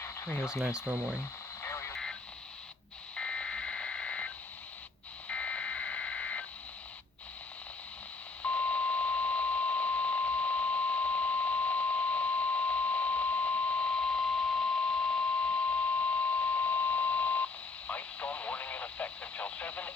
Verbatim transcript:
It was nice snowboarding. Ice storm warning in effect until seven